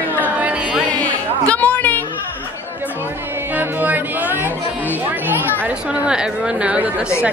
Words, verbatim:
Good morning. Good morning. Good morning. Good morning. I just want to let everyone know that the second